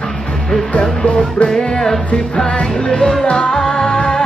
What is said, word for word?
ให้จำบทเรียนที่แพงเหลือหลาย